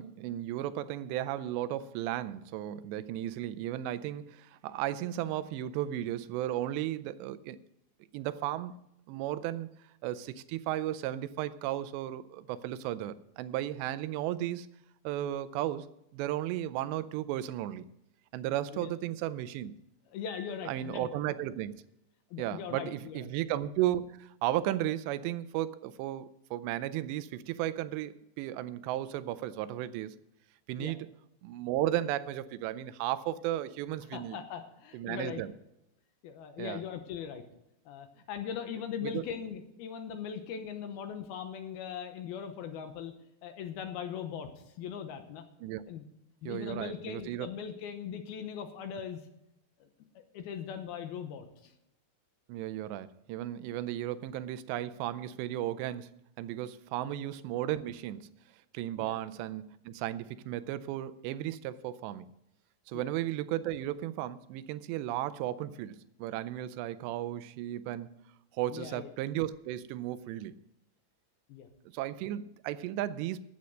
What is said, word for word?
In Europe, I think they have a lot of land, so they can easily. Even I think I I seen some of YouTube videos where only the, uh, i- in the farm more than uh, sixty-five or seventy-five cows or buffaloes are there, and by handling all these uh, cows, there are only one or two person only, and the rest of Yeah, the things are machine. yeah, you're I right. mean, That automated things. Yeah, you're but right. if if Yeah. we come to our countries, I think for for for managing these fifty-five country, pe- I mean cows or buffaloes, whatever it is, we Yeah. need more than that much of people. I mean, half of the humans we need to You are manage right. them. Yeah, uh, yeah, Yeah, you're absolutely right. Uh, and you know, even the because milking, even the milking in the modern farming uh, in Europe, for example, uh, is done by robots. You know that, na? yeah, And the, you're the you're right. Because milking, you the know, milking, the cleaning of udders, uh, it is done by robots. yeah, you're right. Even even the European country style farming is very organized, and because farmer use modern machines, clean Yeah, barns, and and scientific method for every step for farming. So yeah, whenever we look at the European farms, we can see a large open fields where animals like cows, sheep, and horses yeah, have yeah, plenty of space to move freely. yeah. So I feel I feel that these